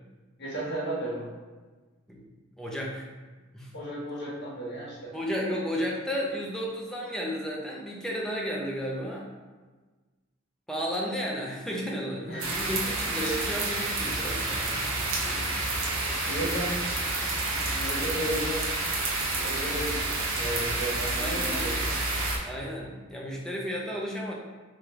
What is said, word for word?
Geçen seneden beri mi? Ocak. Ocak, Ocak'tan beri yani işte. Ocak yok, Ocak'ta yüzde otuz zam geldi zaten. Bir kere daha geldi galiba. Pahalandı yani genel olarak. bin dokuz yüz lira şu an bin üç yüz lira. O yüzden Aynen. Aynen. Ya müşteri fiyata alışamadı.